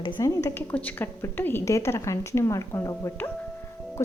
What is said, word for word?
design ಇದಕ್ಕೆ ಕುಚ್ಚು ಕಟ್ಬಿಟ್ಟು ಇದೇ ಥರ ಕಂಟಿನ್ಯೂ ಮಾಡ್ಕೊಂಡು ಹೋಗ್ಬಿಟ್ಟು